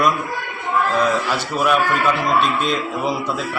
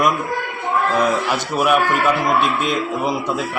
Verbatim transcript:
কারণ আজকে ওরা পরিকাঠামোর দিক দিয়ে এবং তাদের